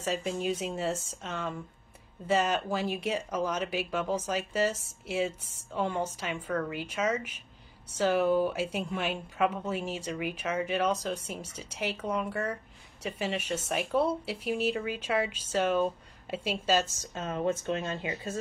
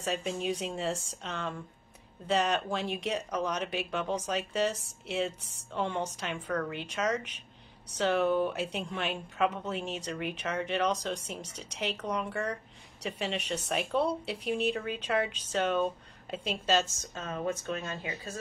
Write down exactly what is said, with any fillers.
I've been using this, um, that when you get a lot of big bubbles like this, it's almost time for a recharge. So I think mine probably needs a recharge. It also seems to take longer to finish a cycle if you need a recharge. So I think that's uh, what's going on here, because